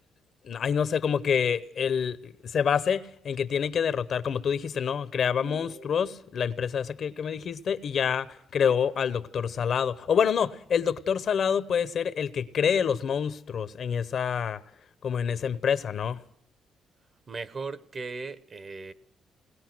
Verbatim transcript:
Ay, no sé, como que el, se base en que tienen que derrotar, como tú dijiste, ¿no? Creaba monstruos, la empresa esa que, que me dijiste, y ya creó al Doctor Salado. O bueno, no, el Doctor Salado puede ser el que cree los monstruos en esa, como en esa empresa, ¿no? Mejor que eh,